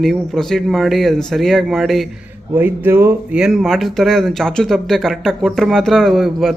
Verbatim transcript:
ನೀವು ಪ್ರೊಸೀಡ್ ಮಾಡಿ ಅದನ್ನು ಸರಿಯಾಗಿ ಮಾಡಿ ವೈದ್ಯರು ಏನು ಮಾಡಿರ್ತಾರೆ ಅದನ್ನು ಚಾಚು ತಪ್ಪದೆ ಕರೆಕ್ಟಾಗಿ ಕೊಟ್ಟರೆ ಮಾತ್ರ